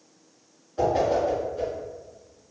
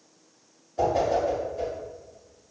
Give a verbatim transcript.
(no speech)